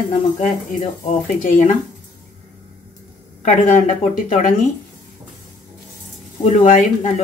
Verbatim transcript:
നമുക്ക് ഇത് ഓഫ് ചെയ്യണം. കടുക് കണ്ട പൊട്ടി തുടങ്ങി. ഉലുവായും നല്ല